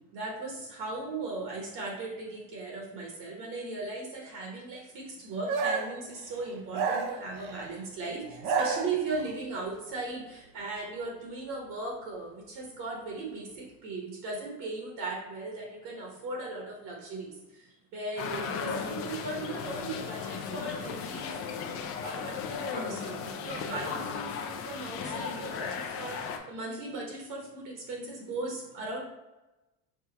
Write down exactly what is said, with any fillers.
That was how uh, I started taking care of myself, and I realized that having like fixed work timings is so important to have a balanced life, especially if you're living outside and you're doing a work uh, which has got very basic pay, which doesn't pay you that well that you can afford a lot of luxuries, where maybe you're sleeping for you don't need much effort, maybe for a particular reason. But if you have a house, like the budget for the monthly budget for food expenses goes around